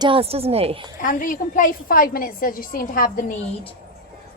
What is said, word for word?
does, doesn't he? Andrew, you can play for five minutes as you seem to have the need.